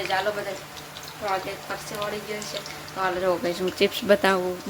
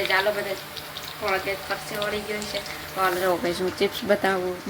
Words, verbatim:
ચાલો બધા જે પરસે વળી ગયો છે તો હાલ જો ગાઈસ હું ચિપ્સ બતાવું